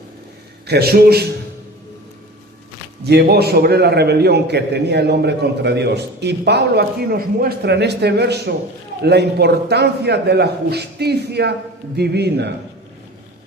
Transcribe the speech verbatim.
Jesús llevó sobre la rebelión que tenía el hombre contra Dios. Y Pablo aquí nos muestra en este verso la importancia de la justicia divina.